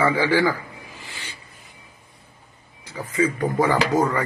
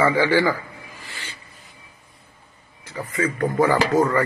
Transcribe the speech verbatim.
Andalena. Tika fe bombo la borra